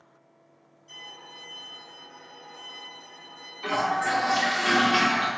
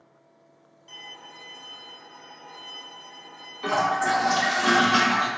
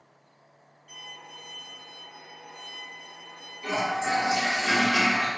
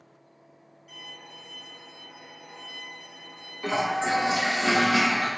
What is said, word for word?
(no speech)